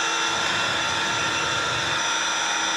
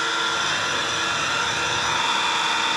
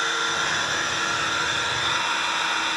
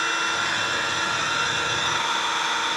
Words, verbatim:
(no speech)